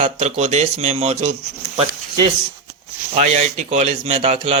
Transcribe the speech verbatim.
छात्र को देश में मौजूद पच्चीस आई आई टी कॉलेज में दाखिला